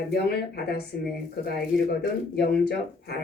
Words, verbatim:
명을 받았음에 그가 이르거든 영접 바라.